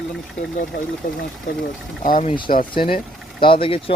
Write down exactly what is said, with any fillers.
Müşteriler hayırlı kazançlar versin. Amin inşallah. Seni daha da geç